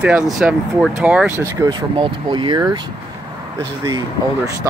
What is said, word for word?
two thousand seven Ford Taurus. This goes for multiple years. This is the older stock.